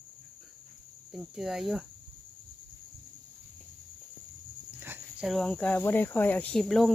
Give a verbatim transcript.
เป็นเจืออยู่สลวงก็บ่ได้ค่อยเอาคลิปลง